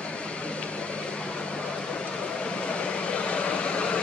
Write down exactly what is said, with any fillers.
(no speech)